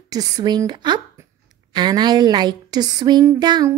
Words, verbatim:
to swing up and I like to swing down.